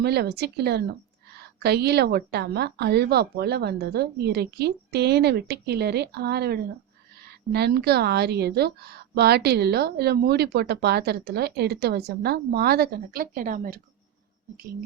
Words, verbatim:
அம்மியில் வச்சு கிளறணும். கையில் ஒட்டாமல் அல்வா போல் வந்ததும் இறக்கி தேனை விட்டு கிளறி ஆற விடணும். நன்கு ஆறியது பாட்டிலோ இல்லை மூடி போட்ட பாத்திரத்திலோ எடுத்து வச்சோம்னா மாத கணக்கில் கெடாமல் இருக்கும். ஓகேங்க.